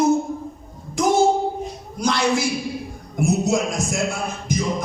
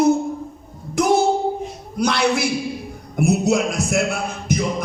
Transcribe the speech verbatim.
do my will. Mungu anasema ndio